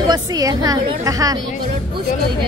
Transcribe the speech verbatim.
Algo así, ajá, ajá.